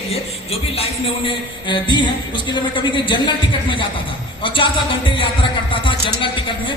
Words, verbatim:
जो भी लाइफ ने उन्हें दी है उसके लिए मैं कभी कभी जनरल टिकट में जाता था और चार चार घंटे यात्रा करता था जनरल टिकट में।